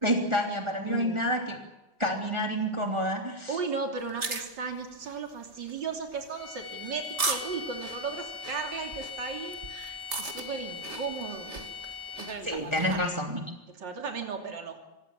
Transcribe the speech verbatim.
Pestaña, para mí no hay Uh, nada que caminar incómoda. Uy, no, pero una pestaña, tú sabes lo fastidiosa que es cuando se te mete, que, uy, cuando no logras sacarla y te está ahí, es súper incómodo. Pero el Sí, zapato tenés también, razón. el zapato también no, pero no.